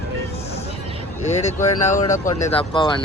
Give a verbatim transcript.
ఏడిపోయినా కూడా కొన్ని తప్పవండి.